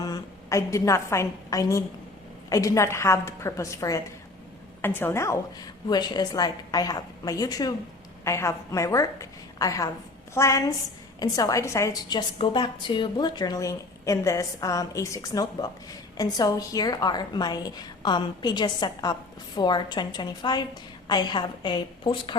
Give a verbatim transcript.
Um, I did not find, I need, I did not have the purpose for it until now, which is like, I have my YouTube, I have my work, I have plans, and so I decided to just go back to bullet journaling in this um, A six notebook. And so here are my um, pages set up for twenty twenty-five. I have a postcard